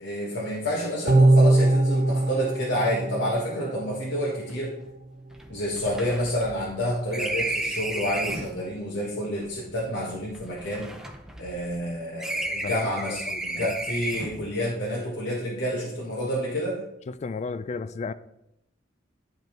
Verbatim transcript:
إيه، فما ينفعش مثلا نقول خلاص هي تنزل تختلط كده عادي. طب على فكره، طب ما في دول كتير زي السعوديه مثلا عندها الطريقه ديت في الشغل وعادي شغالين وزي الفل، الستات معزولين في مكان. آه، الجامعه مثلا جا- في كليات بنات وكليات رجاله، شفت الموضوع ده قبل كده؟ شفت الموضوع ده كده بس لا